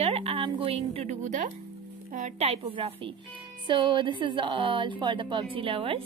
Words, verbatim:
Here I am going to do the uh, typography. So this is all for the P U B G lovers.